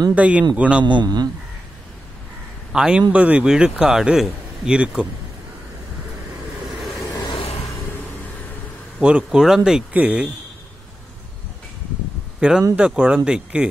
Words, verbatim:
தந்தையின் குணமும் ஐம்பது விழுக்காடு இருக்கும். ஒரு குழந்தைக்கு பிறந்த குழந்தைக்கு